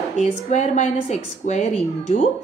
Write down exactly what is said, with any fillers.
a square minus x square into